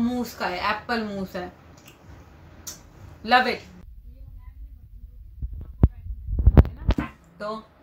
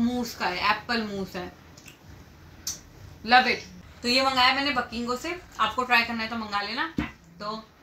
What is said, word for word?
मूस का है, एप्पल मूस है, लव इट। तो ये मंगाया मैंने बकिंगो से, आपको ट्राई करना है तो मंगा लेना। तो